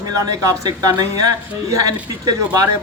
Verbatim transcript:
मिलाने का आवश्यकता नहीं है। यह एनपीके जो बारह